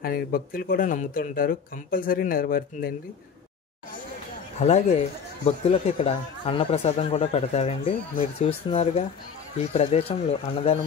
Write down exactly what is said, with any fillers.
అని భక్తులు కూడా నమ్ముతుంటారు. కంపల్సరీ నెరవేరుతుందండి. అలాగే భక్తులకు ఇక్కడ అన్నప్రసాదం కూడా పెడతారండి. మీరు చూస్తున్నారుగా, ఈ ప్రదేశంలో అన్నదానం